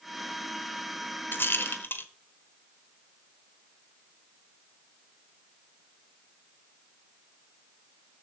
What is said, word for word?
(no speech)